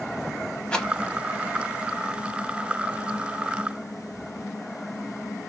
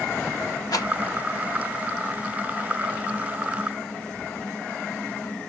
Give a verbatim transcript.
(no speech)